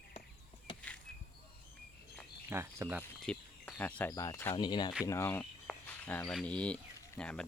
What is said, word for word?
นะสำหรับคลิปใส่บาตรเช้านี้นะพี่น้องอ่าวันนี้นะบรร